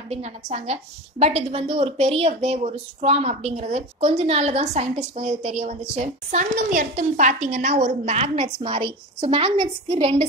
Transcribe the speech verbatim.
அப்படின்னு நினைச்சாங்க. பட் இது வந்து ஒரு பெரிய வேவ், ஒரு ஸ்ட்ராம் அப்படிங்கிறது கொஞ்ச நாள்ல தான் சயின்டிஸ்ட் வந்து தெரிய வந்துச்சு. சன்னும் எர்த்தும் பாத்தீங்கன்னா ஒரு மேக்னெட்ஸ் மாதிரி. ஸோ மேக்னெட்ஸ்க்கு ரெண்டு